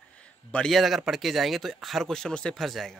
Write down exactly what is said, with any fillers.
बढ़िया अगर पढ़ के जाएंगे तो हर क्वेश्चन उससे फंस जाएगा।